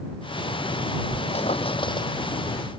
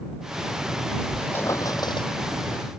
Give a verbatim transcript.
(no speech)